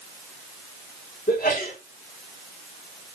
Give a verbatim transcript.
(no speech)